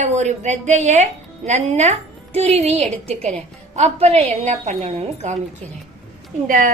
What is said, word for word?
ஒரு விதைய நல்லா துருவி எடுத்துக்கிறேன். அப்புறம் என்ன பண்ணணும்னு காமிக்கிறேன். இந்த